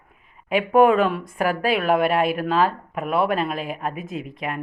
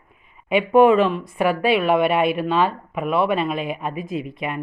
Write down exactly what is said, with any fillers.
എപ്പോഴും ശ്രദ്ധയുള്ളവരായിരുന്നാൽ പ്രലോഭനങ്ങളെ അതിജീവിക്കാൻ